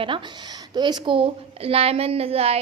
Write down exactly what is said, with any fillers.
है ना। तो इसको लेमन,